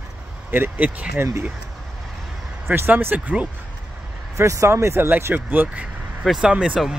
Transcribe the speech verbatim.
It, it can be. For some, it's a group. For some, it's a lecture book. For some, it's a